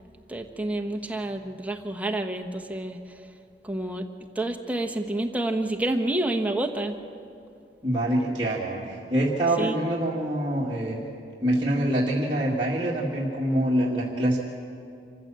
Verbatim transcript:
tiene muchos rasgos árabes, entonces como todo este sentimiento ni siquiera es mío y me agota. Vale, claro. He estado Sí, aprendiendo como, eh, imagino que la técnica del baile, también como la- las clases